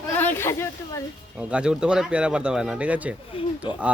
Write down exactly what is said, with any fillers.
গাছে উঠতে পারে, গাছে উঠতে পারে, পেয়ারা পারতে পারে না, ঠিক আছে? তো